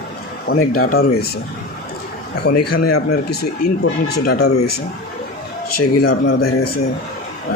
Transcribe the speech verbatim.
অনেক ডাটা রয়েছে। এখন এখানে আপনার কিছু ইম্পর্টেন্ট কিছু ডাটা রয়েছে, সেগুলো আপনারা দেখা গেছে